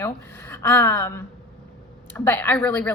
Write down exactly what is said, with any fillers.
Um, but I really, really